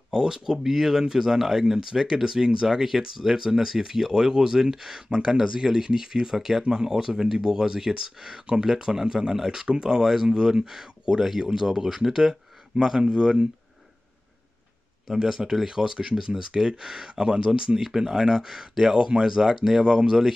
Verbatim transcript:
ausprobieren für seine eigenen Zwecke. Deswegen sage ich jetzt, selbst wenn das hier vier Euro sind, man kann da sicherlich nicht viel verkehrt machen, außer wenn die Bohrer sich jetzt komplett von Anfang an als stumpf erweisen würden oder hier unsaubere Schnitte machen würden. Dann wäre es natürlich rausgeschmissenes Geld. Aber ansonsten, ich bin einer, der auch mal sagt, naja, warum soll ich